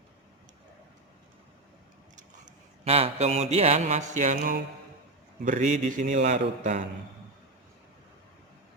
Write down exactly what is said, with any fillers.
Nah, kemudian Mas Yano beri di sini larutan.